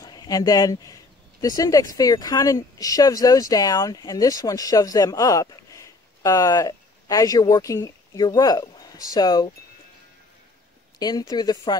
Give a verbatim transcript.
And then this index finger kind of shoves those down, and this one shoves them up uh, as you're working your row. So in through the front